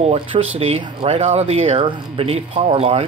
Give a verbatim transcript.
Electricity right out of the air beneath power lines.